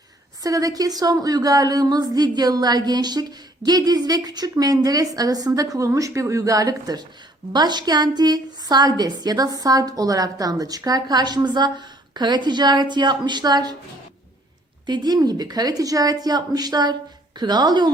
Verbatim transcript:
Sıradaki son uygarlığımız Lidyalılar Gençlik, Gediz ve Küçük Menderes arasında kurulmuş bir uygarlıktır. Başkenti Sardes ya da Sard olaraktan da çıkar karşımıza. Kara ticareti yapmışlar. Dediğim gibi kara ticareti yapmışlar. Kral yolu